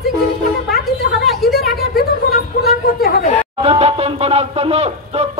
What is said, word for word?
জিনিসটাকে বাদ দিতে হবে, ঈদের আগে বেতন বোনাস প্রদান করতে হবে। বেতন বোনাস জন্য